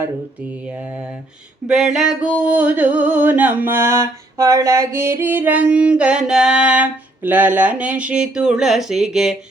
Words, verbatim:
ಮಾರುತಿಯ ಬೆಳಗುವುದು ನಮ್ಮ ಅಳಗಿರಿ ರಂಗನ ಲಲನೆ ಶ್ರೀ ತುಳಸಿಗೆ